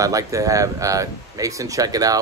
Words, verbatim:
I'd like to have uh, Mason check it out.